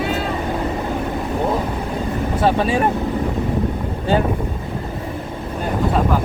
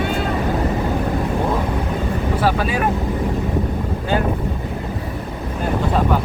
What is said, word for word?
Oh, basa pa nila. Yan. Yan, basa pa.